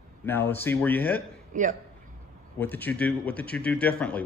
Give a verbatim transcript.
Now let's see where you hit. Yep. What did you do? What did you do differently?